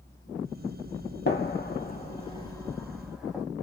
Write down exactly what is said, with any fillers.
(no speech)